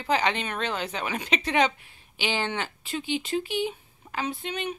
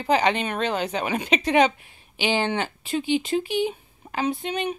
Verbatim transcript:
I didn't even realize that when I picked it up in Tuki Tuki, I'm assuming.